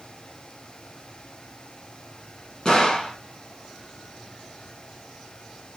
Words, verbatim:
(no speech)